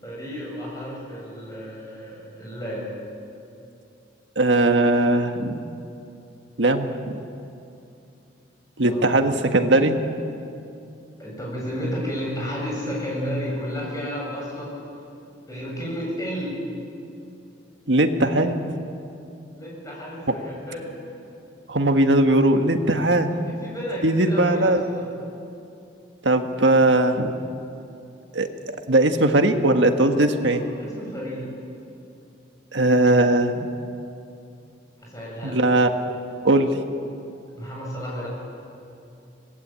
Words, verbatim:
فريق بحرف ال- اللام. آه... لام. الاتحاد السكندري. انت بذمتك الاتحاد السكندري كلها فيها لام اصلا؟ ده غير كلمة ال. الاتحاد. الاتحاد السكندري. هم بينادوا بيقولوا الاتحاد. في منها سيد كتير قوي يا البلد. اسطى. طب آه، ده اسم فريق ولا انت قلت اسم ايه؟ اسم فريق. آه... اسهلها لك. لا، قول لي. محمد صلاح بيلعب.